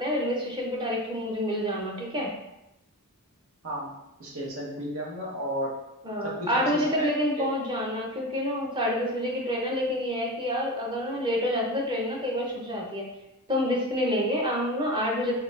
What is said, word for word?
Railway station पे directly मुझे मिल जाना, ठीक है? हाँ, स्टेशन मिल जाऊंगा और सब हाँ, कुछ आठ अच्छे बजे से तक लेकिन टाइम। पहुंच जाना, क्योंकि ना साढ़े दस बजे की ट्रेन है। लेकिन ये है कि यार अगर ना लेट हो जाता है तो ट्रेन ना कई बार छूट जाती है, तो हम रिस्क नहीं लेंगे। हम ना आठ बजे